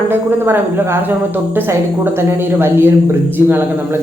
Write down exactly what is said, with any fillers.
കൂടെ എന്ന് പറയാൻ പറ്റില്ല. കാർ ഷോറൂമിൽ തൊട്ട് സൈഡിൽ കൂടെ തന്നെയാണ് ഈ ഒരു വലിയൊരു ബ്രിഡ്ജുകളൊക്കെ നമ്മൾ